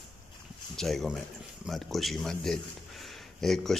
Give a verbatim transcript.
sai come Marco Cima ha detto, ecco